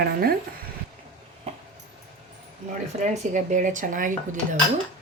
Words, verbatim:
ನೋಡಿ ಫ್ರೆಂಡ್ಸ್, ಈಗ ಬೇಳೆ ಚೆನ್ನಾಗಿ ಕುದಿದವು.